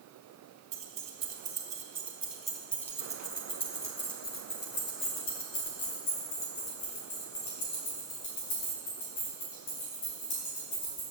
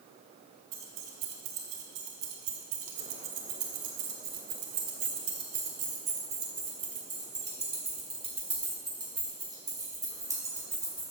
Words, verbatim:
(no speech)